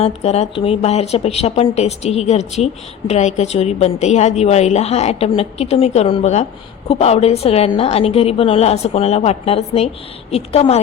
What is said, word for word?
करा तुम्ही, बाहेरच्यापेक्षा पण टेस्टी ही घरची ड्राय कचोरी बनते। ह्या दिवाळीला हा आयटम नक्की तुम्ही करून बघा, खूप आवडेल सगळ्यांना आणि घरी बनवला असं कोणाला वाटणारच नाही। इतका